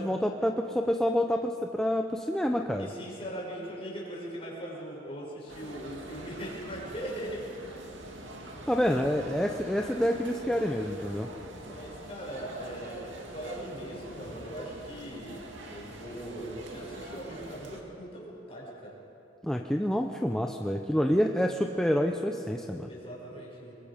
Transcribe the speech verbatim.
volta pra, pra o pessoal voltar pro, pra, pro cinema, cara. E sinceramente, a única coisa que vai fazer eu assistir o filme vai querer. Tá vendo? É essa, essa ideia que eles querem mesmo, entendeu? Ah, aquilo não é um filmaço, velho. Aquilo ali é super-herói em sua essência, mano.